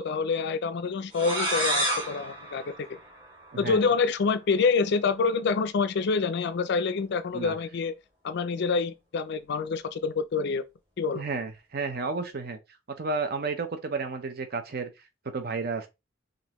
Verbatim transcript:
তাহলে আ এটা আমাদের জন্য সহজই করে আয়ত্ত করা অনেক আগে থেকে। তো হ্যাঁ। যদিও অনেক সময় পেরিয়ে গেছে তারপরেও কিন্তু এখনো সময় শেষ হয়ে যায় নাই। আমরা চাইলে কিন্তু এখনো না। গ্রামে গিয়ে আমরা নিজেরাই গ্রামের মানুষদের সচেতন করতে পারি এরকম। কি বলো? হ্যাঁ, হ্যাঁ, হ্যাঁ, অবশ্যই হ্যাঁ। অথবা আমরা এটাও করতে পারি আমাদের যে কাছের ছোট ভাইরা আছ